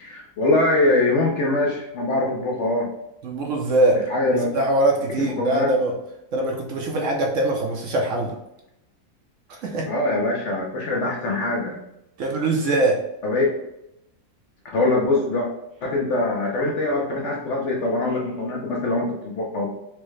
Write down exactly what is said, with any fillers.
والله ممكن ماشي، انا بعرف اطبخ اه. بتطبخوا ازاي؟ حاجه بس ده حوارات في كتير، ده ده المكونات. ده انا كنت بشوف الحاجه بتعمل خمستاشر حله. اه يا باشا، الكشري ده احسن حاجه. بتعملوه ازاي؟ طب ايه، هقول لك بص بقى. انت طب انت ايه اكتر انت عايز تتغدى ايه؟ طب انا اقول لك المكونات مثلا لو انت بتطبخها.